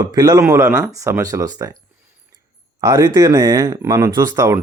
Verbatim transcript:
పిల్లల మూలాన సమస్యలు వస్తాయి. ఆ రీతిగానే మనం చూస్తూ ఉంటాం.